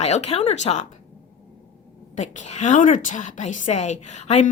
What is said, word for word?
I'll countertop. The countertop, I say. I